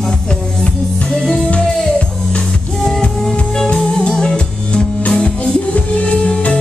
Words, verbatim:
my fastest cigarette.